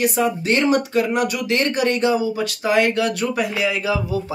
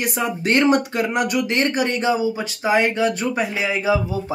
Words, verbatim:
के साथ देर मत करना, जो देर करेगा वो पछताएगा, जो पहले आएगा वो